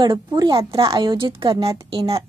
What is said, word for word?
गडपूर यात्रा आयोजित करण्यात येणार